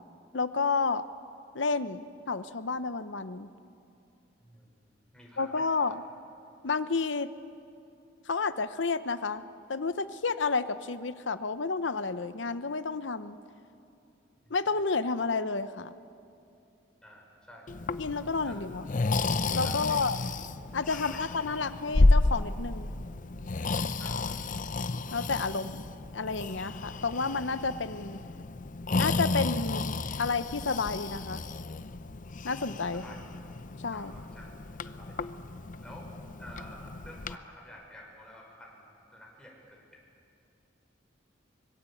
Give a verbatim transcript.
แล้วก็เล่นเห่าชาวบ้านไปวันมีๆแล้วก็พักไหมบางทีเขาอาจจะเครียดนะคะแต่ไม่รู้จะเครียดอะไรกับชีวิตค่ะเพราะว่าไม่ต้องทำอะไรเลยงานก็ไม่ต้องทำไม่ต้องเหนื่อยทำอะไรเลยค่ะอ่าใช่ใช่กินแล้วก็นอนอย่างเดียวแล้วก็อาจจะทำหน้าตาน่ารักให้เจ้าของนิดนึงแล้วแต่อารมณ์อะไรอย่างเงี้ยค่ะตรงว่ามันน่าจะเป็นน่าจะเป็นอะไรที่สบายดีนะคะน่าสนใจสบายใช่ใช่สบายแล้วเอ่อเรื่องฝันนะครับอยากอยากรู้แล้วว่าฝันสุนัขที่อยากเกิดเป็น